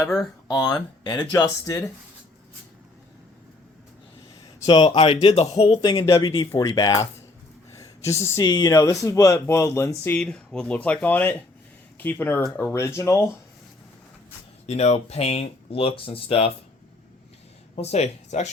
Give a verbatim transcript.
lever on and adjusted. So I did the whole thing in W D forty bath just to see, you know, this is what boiled linseed would look like on it. Keeping her original, you know, paint, looks and stuff. I'll say it's actually